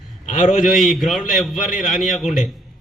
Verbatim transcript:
ఆ రోజు ఈ గ్రౌండ్లో ఎవ్వరిని రానియకుండే.